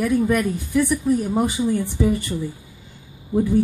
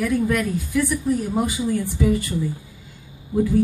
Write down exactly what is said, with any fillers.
getting ready physically, emotionally, and spiritually, would we